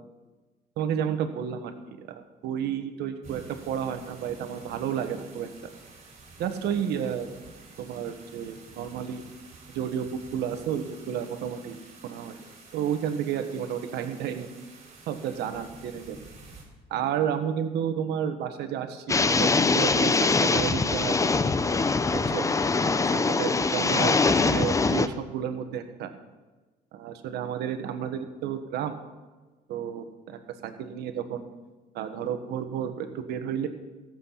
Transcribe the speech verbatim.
তোমাকে যেমনটা বললাম আর কি, আহ, বই টই খুব একটা পড়া হয় না, বা এটা আমার ভালোও লাগে না খুব একটা। জাস্ট ওই আহ, তোমার যে নর্মালি যে অডিও বুকগুলো আছে ওই বুকগুলো মোটামুটি শোনা হয়। তো ওইখান থেকে আর কি মোটামুটি কাহিনী টাহিনী সবটা জানা জেনে যাবে। আর আমি কিন্তু তোমার বাসায় যে আসছি সবগুলোর মধ্যে একটা, আহ, আসলে আমাদের আমাদের তো গ্রাম, তো একটা সাইকেল নিয়ে যখন আহ, ধরো ভোর ভোর একটু বের হইলে